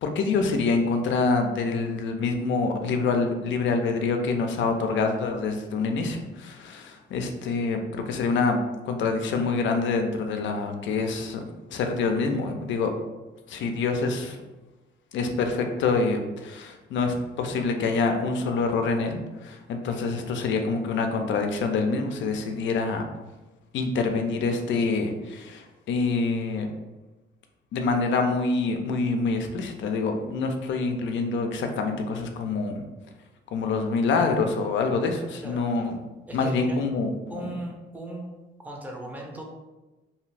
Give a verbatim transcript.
¿Por qué Dios iría en contra del mismo libro al- libre albedrío que nos ha otorgado desde un inicio? Este, creo que sería una contradicción muy grande dentro de la que es ser Dios mismo. Digo, si Dios es, es perfecto y no es posible que haya un solo error en él, entonces esto sería como que una contradicción del mismo si decidiera intervenir este eh, de manera muy, muy, muy explícita. Digo, no estoy incluyendo exactamente cosas como, como los milagros o algo de eso, Claro. sino Es más que, bien mira, como... un, un contraargumento